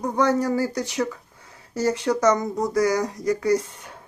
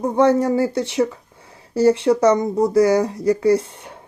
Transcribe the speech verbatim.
бування ниточок. І якщо там буде якесь